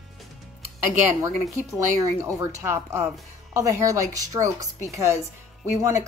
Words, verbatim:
Again, we're going to keep layering over top of all the hair-like strokes because we want to